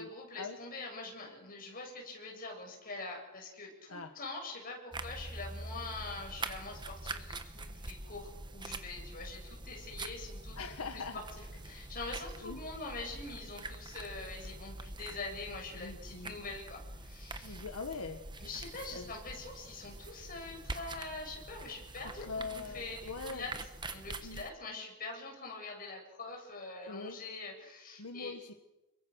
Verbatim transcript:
Le groupe Ah laisse oui? tomber, hein. Moi je me je vois ce que tu veux dire dans ce cas-là, parce que tout le Ah. temps, je sais pas pourquoi, je suis la moins je suis la moins sportive de tous les cours où je vais, tu vois? J'ai tout essayé, ils sont tous beaucoup plus sportifs que j'ai l'impression que tout le monde dans ma gym, ils ont tous, heu, ils y vont depuis des années, moi je suis la petite nouvelle, quoi. Ah ouais? Je sais pas, j'ai cette impression s'ils sont tous, heu, ultra je sais pas, moi je suis perdue. Ultra On fait du ouais. pilates, le pilates, moi je suis perdue en train de regarder la prof, heu, Oui, allongée, heu mais moi et aussi.